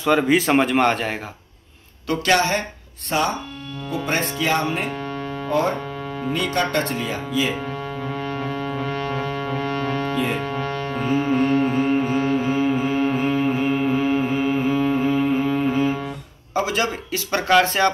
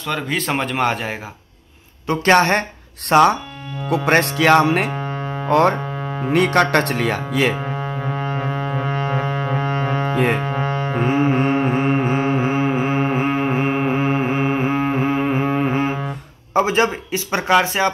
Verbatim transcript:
स्वर भी समझ में आ जाएगा। तो क्या है, सा को प्रेस किया हमने और नी का टच लिया, ये ये अब जब इस प्रकार से आप